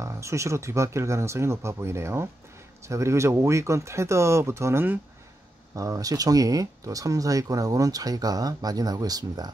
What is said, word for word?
수시로 뒤바뀔 가능성이 높아 보이네요. 자, 그리고 이제 오 위권 테더부터는 어, 시총이 또 삼, 사 위권하고는 차이가 많이 나고 있습니다.